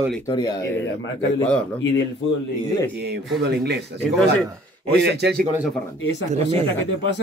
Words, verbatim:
de la historia de, de, de Ecuador, ¿no? Y del fútbol inglés. Y, de, y el fútbol inglés. Así Entonces, como hoy esa, el Chelsea con Enzo Fernández. Esas cositas que te pasan